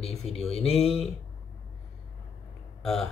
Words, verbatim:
Di video ini uh,